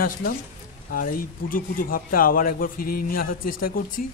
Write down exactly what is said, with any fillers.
আসলাম আর এই পুজো পুজো ভাবটা আবার একবার ফিরিয়ে নিয়ে আসার চেষ্টা করছি।